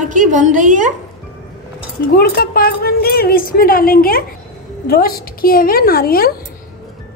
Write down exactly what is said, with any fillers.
की बन रही है, गुड़ का पाक बन गई। इसमें डालेंगे रोस्ट किए हुए नारियल